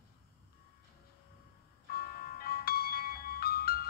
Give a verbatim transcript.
(no speech)